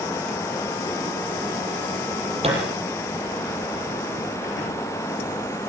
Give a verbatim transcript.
(no speech)